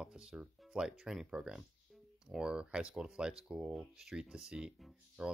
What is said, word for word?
officer flight training program, or high school to flight school, street to seat. They're all